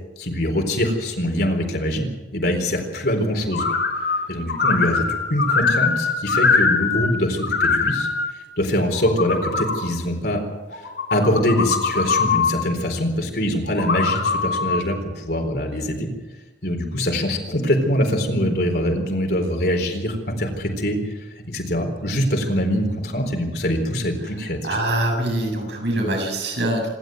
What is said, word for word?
qui lui retire son lien avec la magie, et ben il ne sert plus à grand chose. Et donc du coup on lui ajoute une contrainte qui fait que le groupe doit s'occuper de lui, doit faire en sorte voilà, que peut-être qu'ils ne vont pas aborder des situations d'une certaine façon parce qu'ils n'ont pas la magie de ce personnage-là pour pouvoir voilà, les aider. Et donc du coup ça change complètement la façon dont ils doivent, dont ils doivent réagir, interpréter, et cetera. Juste parce qu'on a mis une contrainte et du coup ça les pousse à être plus créatifs. Ah oui, donc oui, le magicien